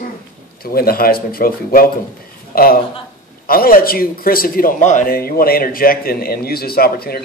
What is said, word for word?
to win the Heisman Trophy. Welcome. Uh, I'm going to let you, Chris, if you don't mind, and you want to interject and, and use this opportunity